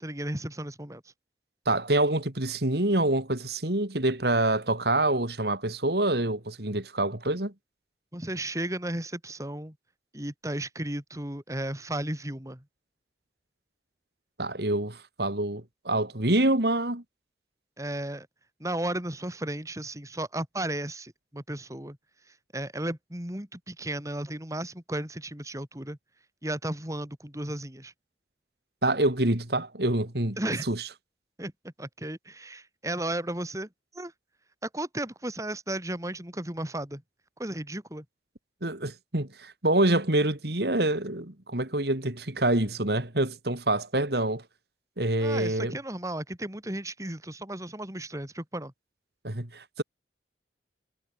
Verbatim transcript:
Tem ninguém na recepção nesse momento. Tá, tem algum tipo de sininho, alguma coisa assim, que dê pra tocar ou chamar a pessoa? Eu consigo identificar alguma coisa? Você chega na recepção e tá escrito é, Fale Vilma. Tá, eu falo alto, Vilma. É, na hora, na sua frente, assim, só aparece uma pessoa. É, ela é muito pequena, ela tem no máximo quarenta centímetros de altura e ela tá voando com duas asinhas. Tá, eu grito, tá? Eu me susto. Ok. Ela olha pra você. Ah, há quanto tempo que você tá na Cidade de Diamante e nunca viu uma fada? Coisa ridícula. Bom, hoje é o primeiro dia. Como é que eu ia identificar isso, né? É tão fácil, perdão. É... Ah, isso aqui é normal. Aqui tem muita gente esquisita. Eu sou mais, eu sou mais uma estranha, não se preocupa não.